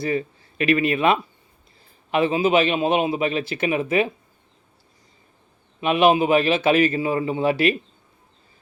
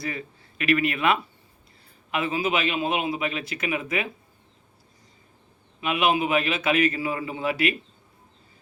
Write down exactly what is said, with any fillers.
Ready பண்ணிடலாம். அதுக்கு வந்து பாக்கியில் முதல்ல வந்து பாக்கியில் சிக்கன் எடுத்து நல்லா வந்து பாக்கியில் கழுவிக்கணும் ரெண்டு மூணு தாட்டி.